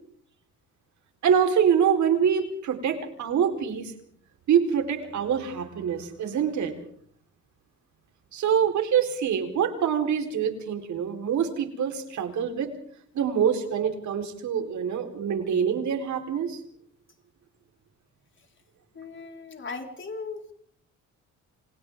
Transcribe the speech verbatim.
And also, you know, when we protect our peace, we protect our happiness, isn't it? So, what do you say? What boundaries do you think, you know, most people struggle with the most when it comes to, you know, maintaining their happiness? Hmm, I think